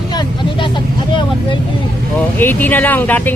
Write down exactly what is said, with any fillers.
Yan, kanina, ano yan, one twenty. Oh, eighty na lang, dating